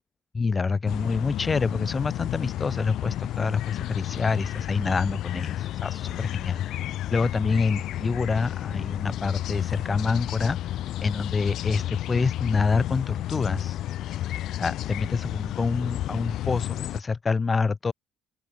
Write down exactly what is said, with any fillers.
Y la verdad que es muy, muy chévere porque son bastante amistosas, los puedes tocar, los puedes acariciar y estás ahí nadando con ellos. O sea, súper genial. Luego también en Piura hay una parte cerca a Máncora en donde este, puedes nadar con tortugas. O sea, te metes a un, con un- a un pozo que está cerca al mar,